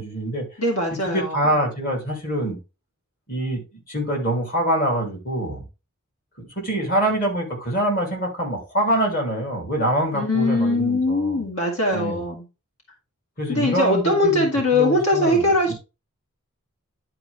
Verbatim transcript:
주시는데 네 이 그게 맞아요. 다 제가 사실은 이 지금까지 너무 화가 나 가지고 그 솔직히 사람이다 보니까 그 사람만 생각하면 막 화가 나잖아요. '왜 나만 갖고 그래?' 막 이러면서. 음 예. 맞아요. 그래서 근데 이제 이런 어떤 것들을 문제들은 고치려고 혼자서 시도하고 있어요. 해결하시